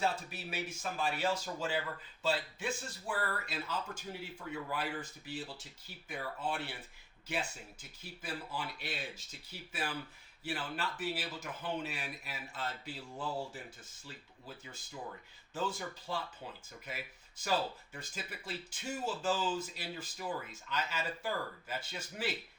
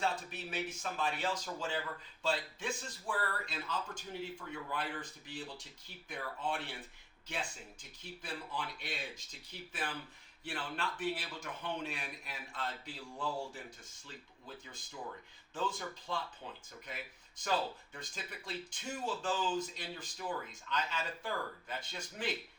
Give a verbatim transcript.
out to be maybe somebody else or whatever, but this is where an opportunity for your writers to be able to keep their audience guessing, to keep them on edge, to keep them, you know, not being able to hone in and uh, be lulled into sleep with your story. Those are plot points, okay? So there's typically two of those in your stories. I add a third. That's just me.